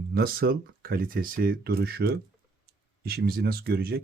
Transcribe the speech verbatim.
nasıl, kalitesi, duruşu işimizi nasıl görecek?